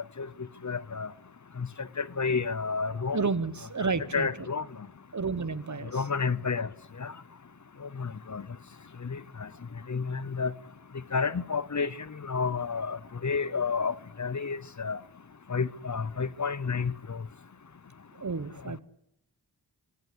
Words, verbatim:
structures which were uh, constructed by uh, Rome, uh, Romans. Right, constructed right, at right. Rome, Roman uh, empires. Roman empires. Yeah. Oh my God, that's really fascinating. And uh, the current population uh, today uh, of Italy is uh, five uh, five point nine crores. Oh, five.